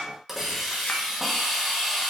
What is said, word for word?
(no speech)